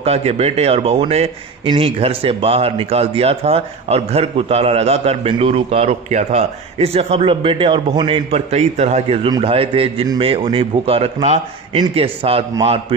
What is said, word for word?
के बेटे और बहू ने इन्हीं घर से बाहर निकाल दिया था और घर को ताला लगाकर बेंगलुरु का रुख किया था। इससे कबल बेटे और बहू ने इन पर कई तरह के जुल्म ढाए थे, जिनमें उन्हें भूखा रखना, इनके साथ मारपीट